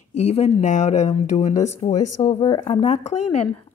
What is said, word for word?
Even now that I'm doing this voiceover, I'm not cleaning.